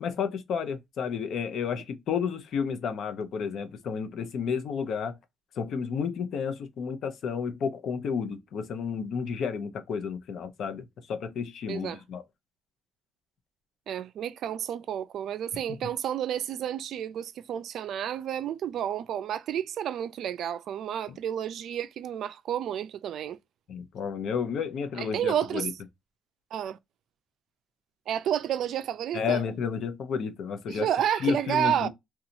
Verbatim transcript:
Mas falta história, sabe? É, eu acho que todos os filmes da Marvel, por exemplo, estão indo para esse mesmo lugar. São filmes muito intensos, com muita ação e pouco conteúdo, que você não, não digere muita coisa no final, sabe? É só para ter estímulo Exato. Visual. É, me cansa um pouco, mas assim, pensando nesses antigos que funcionava, é muito bom. Pô, Matrix era muito legal, foi uma trilogia que me marcou muito também. Sim, pô, meu, meu, minha trilogia Aí tem outros... favorita. Ah. É a tua trilogia favorita? É, a minha trilogia favorita. Nossa, eu já assisti ah, que legal!